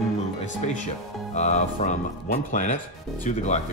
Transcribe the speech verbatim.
move a spaceship uh, from one planet to the galactic